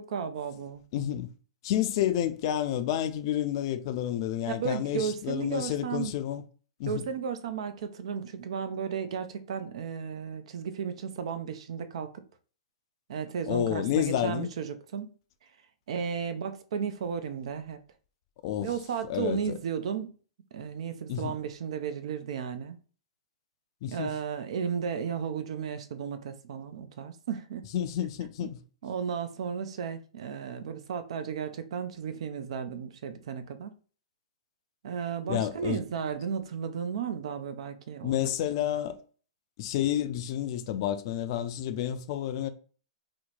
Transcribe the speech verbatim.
galiba bu. Kimseye denk gelmiyor. Belki birinden yakalarım dedim. Ya Yani böyle kendi görselini yaşıtlarımla şeyle görsem, konuşuyorum ama. görselini görsem belki hatırlarım. Çünkü ben böyle gerçekten e, çizgi film için sabahın beşinde kalkıp e, televizyonun Oo, ne karşısına geçen bir izlerdin? çocuktum. E, Bugs Bunny favorimde hep. Ve o Of, saatte onu evet. izliyordum. E, niyeyse bir sabahın beşinde verilirdi yani. E, elimde ya havucum ya işte domates falan o tarz. Ondan sonra şey e, böyle saatlerce gerçekten çizgi film izlerdim şey bitene kadar. Ee, Ya Başka ne öz- izlerdin? Hatırladığın var mı daha böyle belki ortak? mesela şeyi düşününce işte Batman falan düşününce benim favorim